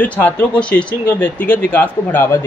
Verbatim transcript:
जो छात्रों को शैक्षणिक और व्यक्तिगत विकास को बढ़ावा